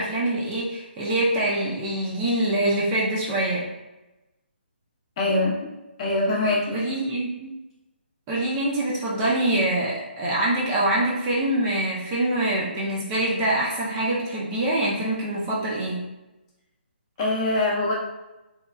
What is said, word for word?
الافلام اللي ايه اللي هي بتاع ال- الجيل اللي فات ده شويه. ايوه ايوه فهماكي. قولي لي قولي لي انت بتفضلي آه، عندك او عندك فيلم آه، فيلم بالنسبه لك ده احسن حاجه بتحبيها، يعني فيلمك المفضل ايه؟ آه